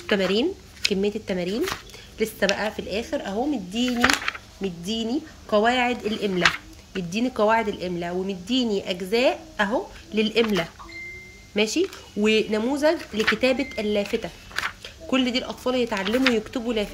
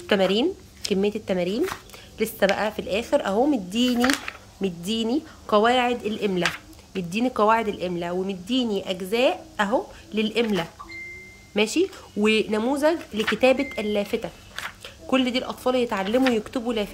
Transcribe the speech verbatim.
تمارين كميه التمارين لسه بقى في الاخر اهو مديني مديني قواعد الاملاء، مديني قواعد الاملاء ومديني اجزاء اهو للاملاء ماشي، ونموذج لكتابه اللافته. كل دي الاطفال يتعلموا يكتبوا لافته.